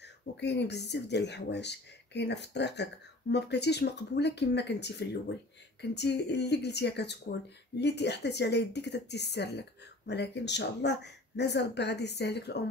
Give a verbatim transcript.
وكاينين بزاف ديال الحوايج كاينه في طريقك وما بقيتيش مقبوله كما كنتي في الاول، كنتي اللي قلتيها كتكون، اللي حطيتي على يديك تتيسر لك، ولكن ان شاء الله مازال ربي غادي يسهل لك الامور.